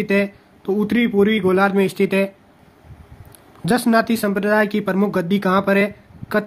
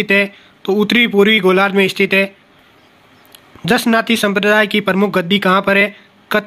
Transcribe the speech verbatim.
स्थित है तो उत्तरी पूर्वी गोलार्ध में स्थित है। जसनाती संप्रदाय की प्रमुख गद्दी कहाँ पर है?